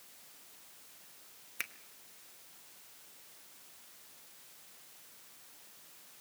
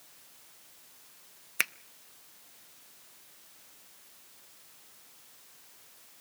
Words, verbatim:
(no speech)